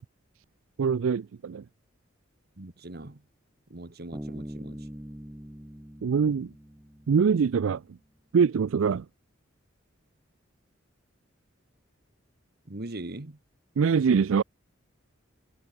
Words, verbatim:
心強いっていうかね。もちな。もちもちもちもち。ムージーとか、食えってことか。ムジームージーでしょ